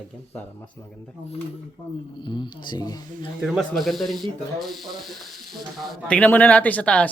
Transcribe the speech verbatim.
Para mas maganda. Hmm, sige. Pero mas maganda rin dito. Tingnan muna natin sa taas.